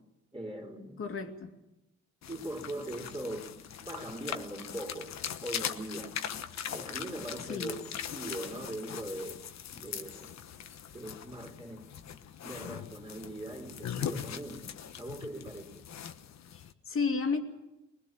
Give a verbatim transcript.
Eh, Correcto. Y por suerte esto va cambiando un poco hoy en día. A mí me parece sí. positivo, ¿no? Dentro de, de, de los márgenes de razonabilidad y sentido común. ¿A vos qué te parece? Sí, a mí